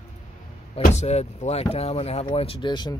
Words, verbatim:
Like I said, Black Diamond Avalanche Edition.